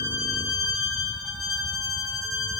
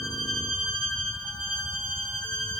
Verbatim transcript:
(no speech)